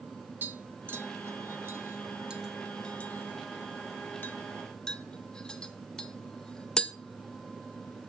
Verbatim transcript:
(no speech)